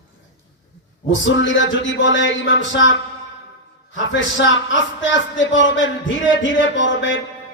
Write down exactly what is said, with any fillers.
মুসল্লিরা যদি বলে ইমাম সাহেব, হাফেজ সাহেব আস্তে আস্তে পড়বেন, ধীরে ধীরে পড়বেন,